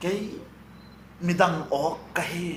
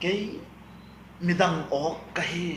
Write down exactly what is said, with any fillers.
cái mi dang ok cái